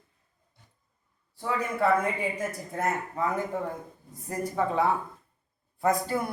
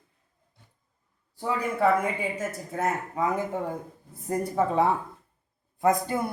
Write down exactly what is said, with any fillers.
Sodium carbonate எடுத்து வச்சுருக்கிறேன். வாங்க இப்போ செஞ்சு பார்க்கலாம். ஃபஸ்ட்டு